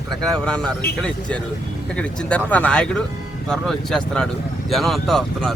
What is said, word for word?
ఇక్కడ ఎవరన్నారు, ఇక్కడ ఇచ్చారు. ఇక్కడ ఇచ్చిన తర్వాత మా నాయకుడు త్వరగా వచ్చేస్తున్నాడు, జనం అంతా వస్తున్నారు.